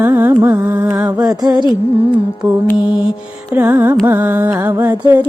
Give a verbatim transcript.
రామావతరింపుమే రామావతరి